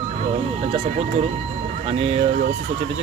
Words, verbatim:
त्यांचा सपोर्ट करू आणि व्यवस्थित स्वच्छतेचे